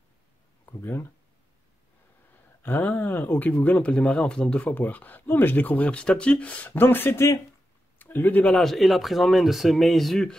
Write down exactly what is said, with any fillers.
Google. Ah, ok, Google, on peut le démarrer en faisant deux fois Power. Non, mais je découvrirai petit à petit. Donc, c'était le déballage et la prise en main de ce Meizu